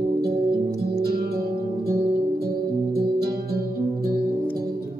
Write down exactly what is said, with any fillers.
(no speech)